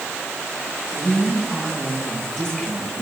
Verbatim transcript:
We are on a discount.